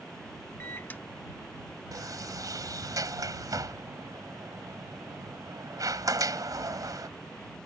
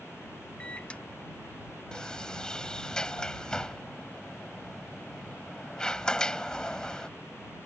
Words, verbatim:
(no speech)